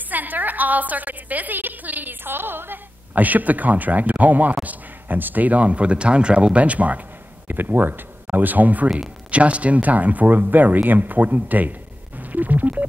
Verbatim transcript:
Center, all circuits busy. Please hold. I shipped the contract to home office and stayed on for the time travel benchmark. If it worked, I was home free, just in time for a very important date.